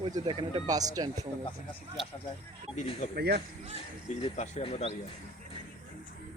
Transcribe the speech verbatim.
ওই যে দেখেন এটা বাস স্ট্যান্ড কাছাকাছি আসা যায় ব্রিজ হবে ভাইয়া ব্রিজের পাশে আমরা দাঁড়িয়ে আছি